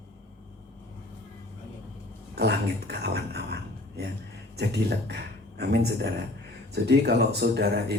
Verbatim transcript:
ke langit, ke awan-awan, ya. Jadi lega. Amin, saudara. Jadi kalau saudara